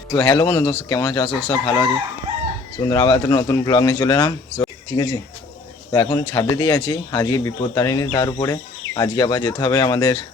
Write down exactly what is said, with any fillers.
তো হ্যালো বন্ধু, দোস্ত কেমন আছো? আছো সব ভালো আছো? সুন্দর আবার একটা নতুন ব্লগ নিয়ে চলে এলাম। সো ঠিক আছে, তো এখন ছাদে দিয়ে আছি। আজকে বিপদ তাড়িনি, তার উপরে আজকে আবার যেতে হবে আমাদের